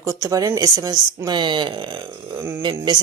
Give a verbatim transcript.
করতে পারেন, S M S